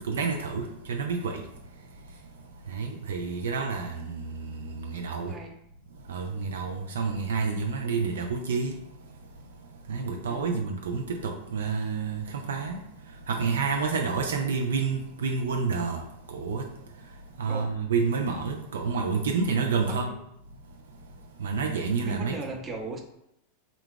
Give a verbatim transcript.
cũng đáng để thử cho nó biết vị. Đấy, thì cái đó là ngày đầu. Ừ, ngày đầu, xong rồi ngày hai thì Dũng nó đi địa đạo Củ Chi. Đấy, buổi tối thì mình cũng tiếp tục uh, khám phá. Hoặc ngày hai ông có thể đổi sang đi Vin Vin Wonder của uh, Vin mới mở, của ngoài quận chín thì nó gần hơn. Mà nó dạng như là mấy là kiểu